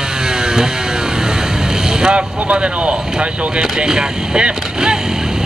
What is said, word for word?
さあここまでの最小減点がにてん。